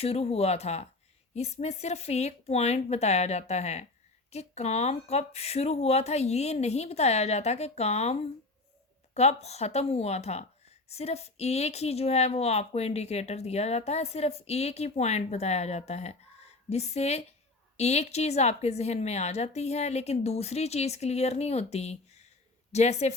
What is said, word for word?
शुरू हुआ था। इसमें सिर्फ एक पॉइंट बताया जाता है कि काम कब शुरू हुआ था, ये नहीं बताया जाता कि काम कब ख़त्म हुआ था। सिर्फ एक ही जो है वो आपको इंडिकेटर दिया जाता है, सिर्फ एक ही पॉइंट बताया जाता है, जिससे एक चीज़ आपके जहन में आ जाती है लेकिन दूसरी चीज़ क्लियर नहीं होती। जैसे